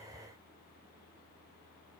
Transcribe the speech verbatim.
(no speech)